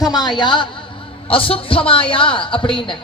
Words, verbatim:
அசுத்தமாயா அசுத்தமாயா அப்படின்னு